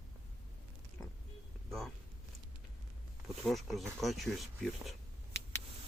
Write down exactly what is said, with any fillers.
Да. Потрошку закачую спирт.